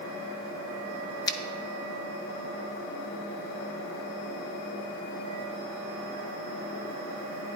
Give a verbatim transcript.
(no speech)